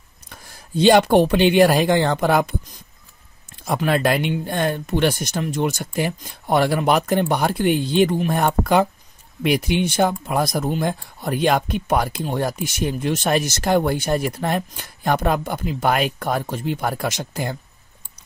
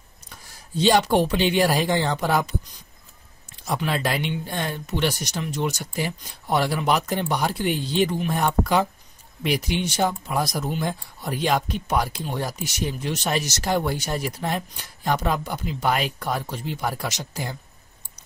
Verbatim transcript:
ये आपका open area रहेगा, यहाँ पर आप अपना डाइनिंग पूरा सिस्टम जोड़ सकते हैं। और अगर हम बात करें बाहर की, ये रूम है आपका बेहतरीन सा बड़ा सा रूम है, और ये आपकी पार्किंग हो जाती है सेम, जो साइज इसका है वही साइज इतना है। यहाँ पर आप अपनी बाइक कार कुछ भी पार्क कर सकते हैं।